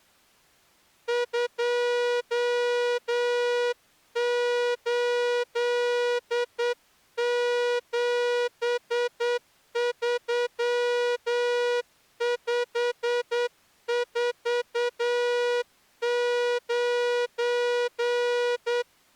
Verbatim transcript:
(no speech)